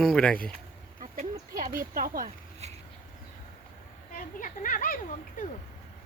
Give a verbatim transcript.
Bữa nay kì. À tính một thẻ Việt trò hả? Em bây giờ tên nào đây rồi không tử.